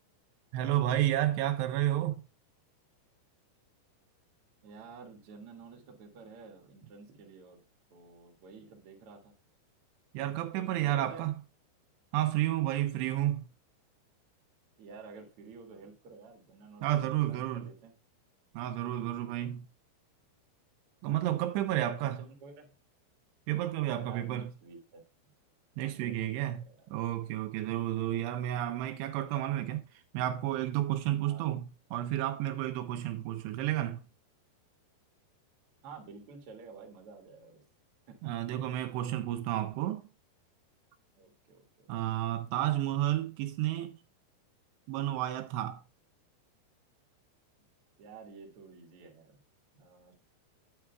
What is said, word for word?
Hello भाई, यार क्या कर रहे हो? यार जनरल नॉलेज का पेपर है एंट्रेंस के लिए। और तो वही सब देख रहा था। यार कब पेपर है यार फ्री है? आपका? हाँ, फ्री हूँ भाई, फ्री हूँ। यार अगर फ्री हो तो हेल्प करो यार, जनरल हाँ, नॉलेज जरूर स्टार्ट कर जरूर। देते हैं। हाँ, जरूर जरूर भाई। तो मतलब कब पेपर है आपका? चल कोई ना। पेपर कब है आपका यार पेपर? नेक्स्ट वीक है। नेक्स्ट नेक्स्ट वीक वीक है क्या? है यार। ओके ओके, जरूर जरूर यार। मैं मैं क्या करता हूँ मालूम है क्या? मैं आपको एक दो क्वेश्चन पूछता हाँ हूँ और फिर आप मेरे को एक दो क्वेश्चन पूछो, चलेगा ना? हाँ बिल्कुल चलेगा भाई, मजा आ जाएगा बस। अ, देखो, मैं क्वेश्चन पूछता हूँ आपको। Okay okay. अ, ताजमहल किसने बनवाया था? यार ये तो इजी है यार।